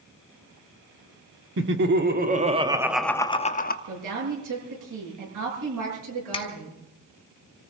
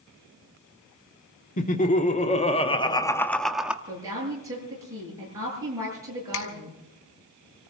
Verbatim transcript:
So down he took the key, and off he marched to the garden.